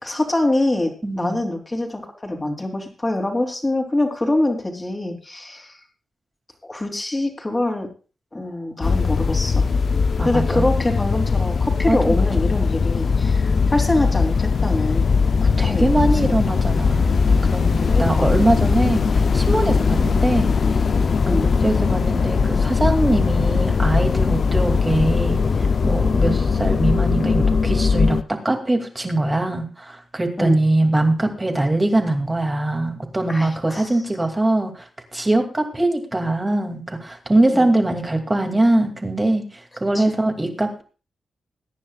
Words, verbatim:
그 사장이 음. "나는 노키즈존 카페를 만들고 싶어요."라고 했으면 그냥 그러면 되지. 굳이 그걸 음 나는 모르겠어. 아 근데 맞아. 그렇게 방금처럼 커피를 맞아, 맞아. 없는 이런 일이 발생하지 않겠다는 그 되게 많이 거지. 일어나잖아. 그런 나 얼마 전에 신문에서 봤는데 그 음. 뉴스에서 봤는데 그 사장님이 아이들 못 들어오게 뭐 몇 살 미만인가 이 노키즈존이라고 딱 카페에 붙인 거야. 음. 그랬더니 맘카페에 난리가 난 거야. 어떤 엄마가 그거 아이고. 사진 찍어서 그 지역 카페니까 그러니까 동네 음. 사람들 많이 갈 거 아니야. 근데 그걸 그치. 해서 이 카